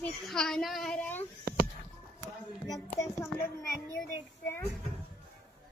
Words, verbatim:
खाना आ रहा है, जब तक हम लोग मेन्यू देखते हैं।